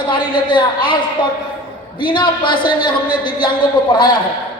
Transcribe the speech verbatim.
जिम्मेदारी लेते हैं। आज तक बिना पैसे में हमने दिव्यांगों को पढ़ाया है।